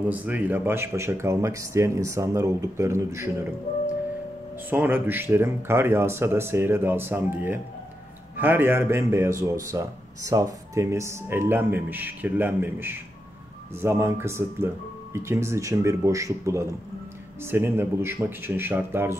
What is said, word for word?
yalnızlığıyla baş başa kalmak isteyen insanlar olduklarını düşünürüm. Sonra düşlerim kar yağsa da seyre dalsam diye, her yer bembeyaz olsa, saf, temiz, ellenmemiş, kirlenmemiş. Zaman kısıtlı, ikimiz için bir boşluk bulalım. Seninle buluşmak için şartlar zor.